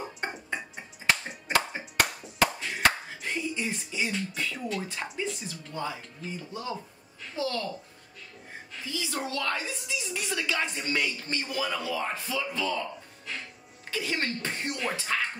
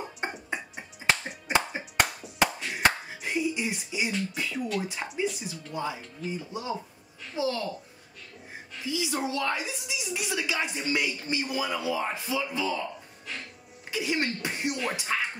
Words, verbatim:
He is in pure attack. This is why we love football. These are why. This, these, these are the guys that make me want to watch football. Look at him in pure attack.